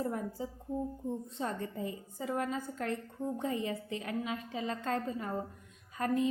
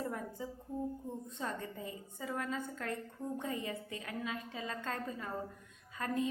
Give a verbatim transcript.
सर्वांचं खूप खूप स्वागत आहे. सर्वांना सकाळी खूप घाई असते आणि नाश्त्याला काय बनावं हा